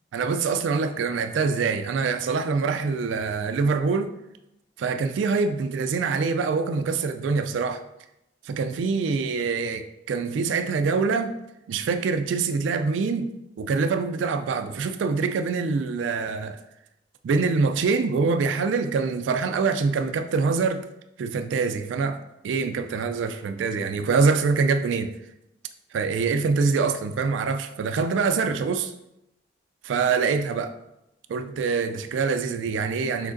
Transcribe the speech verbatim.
انا بص اصلا اقول لك انا لعبتها ازاي. انا صلاح لما راح ال- ليفربول، فكان في هايب بنت لذينه عليه بقى، وهو كان مكسر الدنيا بصراحه. فكان في كان في ساعتها جوله، مش فاكر تشيلسي بتلعب مين وكان ليفربول بتلعب بعض، فشفت ابو تريكه بين ال بين الماتشين وهو بيحلل، كان فرحان قوي عشان كان مكابتن هازارد في الفانتازي. فانا ايه مكابتن هازارد في الفانتازي يعني؟ وهازارد ساعتها كان جاب منين؟ فهي ايه الفانتازي دي اصلا؟ فاهم؟ ما اعرفش. فدخلت بقى اسرش ابص، فلقيتها بقى. قلت ده شكلها لذيذه دي. يعني ايه يعني؟